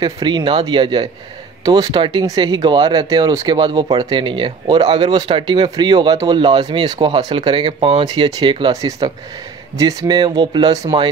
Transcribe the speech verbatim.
पे फ्री ना दिया जाए तो वो स्टार्टिंग से ही गवार रहते हैं और उसके बाद वो पढ़ते नहीं हैं। और अगर वो स्टार्टिंग में फ्री होगा तो वो लाजमी इसको हासिल करेंगे पाँच या छः क्लासेस तक, जिसमें वो प्लस माइनस